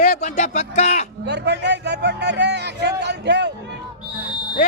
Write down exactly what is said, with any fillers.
ए बंड्या पक्का गडबड नाही गडबड नाही रे ऍक्शन चालू ठेव।